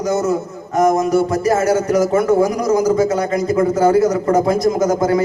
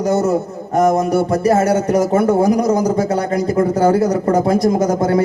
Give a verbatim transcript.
ಅವರು ಆ ಒಂದು ಪದ್ಯ ಹಾಡ್ಯಾರ ತಿಳಿದುಕೊಂಡು ಒಂದ್ ನೂರ ಒಂದ್ ರೂಪಾಯಿ ಕಲಾಕಾಣಿಕೆ ಕೊಟ್ಟಿರ್ತಾರೆ. ಅವರಿಗೆ ಅದ್ರ ಕೂಡ ಪಂಚಮುಖದ ಪರಮೇ